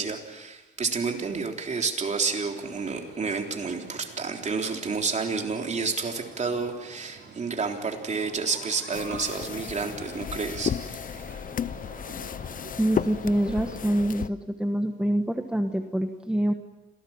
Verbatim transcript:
Pues tengo entendido que esto ha sido como un, un evento muy importante en los últimos años, ¿no? Y esto ha afectado en gran parte de ellas, pues, a demasiados migrantes, ¿no crees? Sí, sí, tienes razón, ese es otro tema súper importante porque